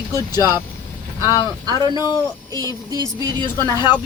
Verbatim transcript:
Good job. Um, I don't know if this video is gonna help